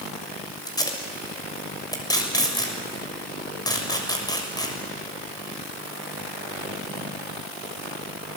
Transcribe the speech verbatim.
(no speech)